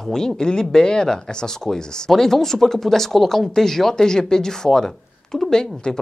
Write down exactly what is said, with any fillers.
ruim, ele libera essas coisas. Porém, vamos supor que eu pudesse colocar um T G O T G P de fora. Tudo bem, não tem problema.